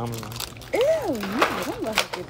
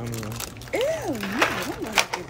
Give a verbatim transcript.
Ew, you don't know how to